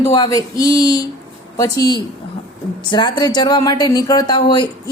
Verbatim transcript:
આવે ઈ, પછી રાત્રે ચરવા માટે નીકળતા હોય